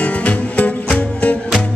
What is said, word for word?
(no speech)